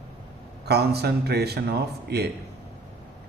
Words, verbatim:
concentration of A.